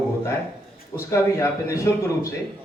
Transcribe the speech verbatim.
होता है उसका भी यहाँ पे निःशुल्क रूप से